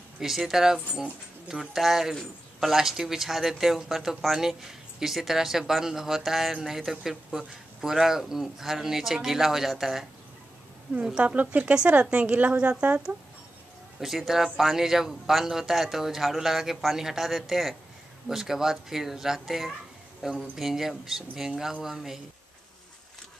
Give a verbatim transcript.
इसी तरह टूटता है, प्लास्टिक बिछा देते हैं ऊपर तो पानी किसी तरह से बंद होता है, नहीं तो फिर पूरा घर नीचे गीला हो जाता है। तो आप लोग फिर कैसे रहते हैं, गीला हो जाता है तो? उसी तरह पानी जब बंद होता है तो झाड़ू लगा के पानी हटा देते हैं, उसके बाद फिर रहते हैं भींगे भींगा हुआ में ही।